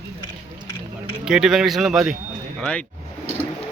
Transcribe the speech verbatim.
KT Venkateswara బాది right.